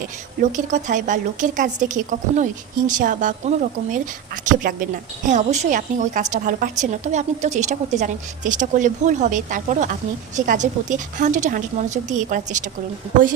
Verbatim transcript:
লোকের কথায় বা লোকের কাজ দেখে কখনোই হিংসা বা কোনো রকমের আক্ষেপ রাখবেন না। হ্যাঁ, অবশ্যই আপনি ওই কাজটা ভালো পারছেন না, তবে আপনি তো চেষ্টা করতে জানেন, চেষ্টা করলে ভুল হবে, তারপরও আপনি সেই কাজের প্রতি হান্ড্রেডে হান্ড্রেড মনোযোগ দিয়ে করার চেষ্টা করুন।